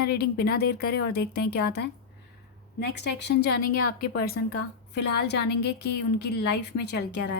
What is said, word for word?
Reading बिना देर करे और देखते हैं क्या आता है। नेक्स्ट एक्शन जानेंगे आपके पर्सन का। फ़िलहाल जानेंगे कि उनकी लाइफ में चल क्या रहा है।